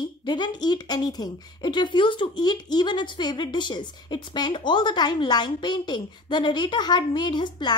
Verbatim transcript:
didn't eat anything. It refused to eat even its favorite dishes. It spent all the time lying painting. The narrator had made his plan